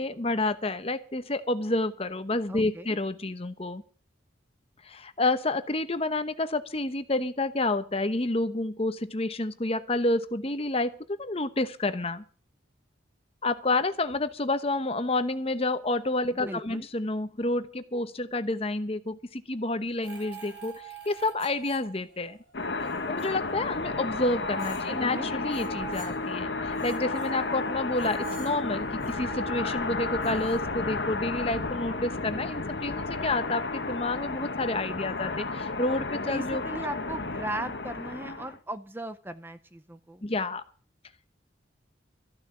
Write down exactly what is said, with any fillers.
बढ़ाता है, लाइक इसे ऑब्ज़र्व करो, बस ओके। देखते रहो चीज़ों को। अ, स क्रिएटिव बनाने का सबसे ईज़ी तरीका क्या होता है? यही लोगों को, सिचुएशंस को या कलर्स को, डेली लाइफ़ को थोड़ा नोटिस करना। आपको आ रहा है सब, मतलब सुबह-सुबह मॉ मॉर्निंग में जाओ, ऑटो वाले का कमेंट बिल्कुल। सुनो, रोड के पोस्टर का डिज़ाइन देखो, किसी की बॉडी लैंग्वेज देखो, ये सब आइडियाज़ देते हैं। तो मुझे लगता है हमें ऑब्ज़र्व करना चाहिए, हुँ, नेचुरली ये चीज़ें आती हैं। लाइक जैसे मैंने आपको अपना बोला, इट्स नॉर्मल कि किसी सिचुएशन को देखो, कलर्स को देखो, डेली लाइफ़ को नोटिस करना, इन सब चीज़ों से क्या आता है, आपके दिमाग में बहुत सारे आइडियाज़ आते हैं। रोड पे चल रहे हो बेसिकली कुछ, आपको ग्रैब करना है और ऑब्ज़र्व करना है चीज़ों को। या